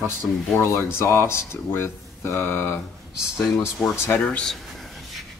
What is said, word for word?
Custom Borla exhaust with uh, stainless works headers.